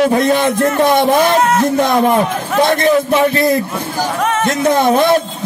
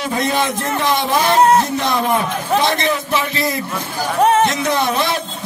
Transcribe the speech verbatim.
भैया जिंदाबाद जिंदाबाद, कांग्रेस पार्टी जिंदाबाद।